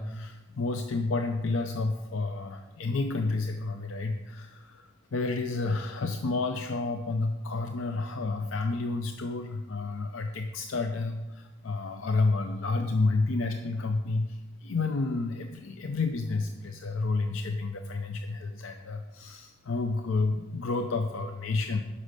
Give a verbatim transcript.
most important pillars of uh, any country's economy, right? Whether it is a, a small shop on the corner, a family-owned store, uh, a tech startup, uh, or a large multinational company, even every every business plays a role in shaping the financial health and uh, uh, gro- growth of our nation.